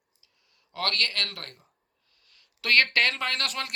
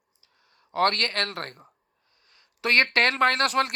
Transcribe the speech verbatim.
और ये एल रहेगा, तो ये टेन माइनस वन